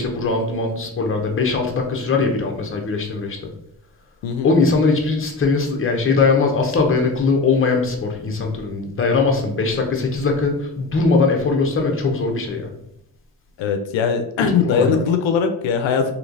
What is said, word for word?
İşte bu roundman sporlarda beş altı dakika sürer ya bir round mesela güreşte güreşte. Oğlum insanlar hiçbir sistemi yani şey dayanmaz, asla dayanıklılığı olmayan bir spor insan türünün. Dayanamazsın. beş dakika sekiz dakika durmadan efor göstermek çok zor bir şey ya. Evet yani dayanıklılık olarak yani hayat